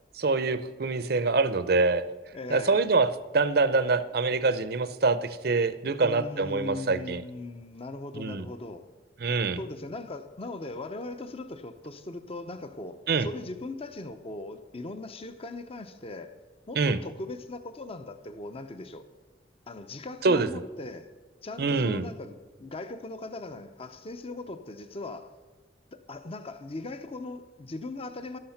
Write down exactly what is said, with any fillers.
そういう国民性があるので、だからそういうのえはだんだんだんだんアメリカ人にも伝わってきてるえ、うーかなって思います、最近。ん、なるほど、なるほうん。ど。うん。そうですね。なんか、なので、我々とすると、ひょっとすると、なんかこう、そういううん。自分たちのこう、いろんな習慣に関して、もっとうん。特別なことなんだって、こう、なんて言うんでしょう。あの、自覚を持っそうです。て、ちゃんうとその、なんか、ん。外国の方々に発信することって、実は、あ、なんか、意外とこの、自分が当たり前